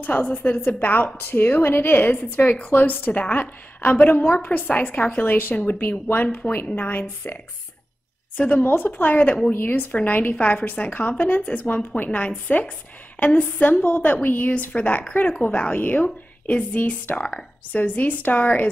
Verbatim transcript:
tells us that it's about two, and it is. It's very close to that. Um, but a more precise calculation would be one point nine six. So the multiplier that we'll use for ninety-five percent confidence is one point nine six, and the symbol that we use for that critical value is Z star. So Z star is